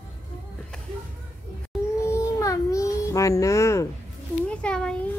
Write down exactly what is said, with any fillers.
Mami. Mana? Ini sama ini.